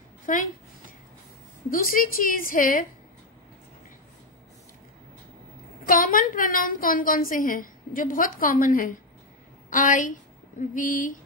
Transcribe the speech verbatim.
Fine. दूसरी चीज है कॉमन प्रोनाउन कौन कौन से हैं जो बहुत कॉमन है, आई, वी,